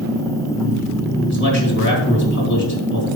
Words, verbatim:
Selections were afterwards published both